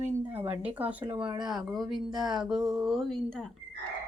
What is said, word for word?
గోవింద వడ్డీ కాసులవాడ గోవింద గోవింద.